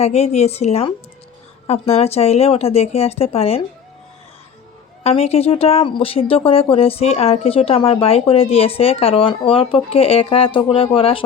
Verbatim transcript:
আগেই দিয়েছিলাম, আপনারা চাইলে ওটা দেখে আসতে পারেন। আমি কিছুটা সিদ্ধ করে করেছি আর কিছুটা আমার ভাই করে দিয়েছে, কারণ ওর পক্ষে একা এতগুলো করা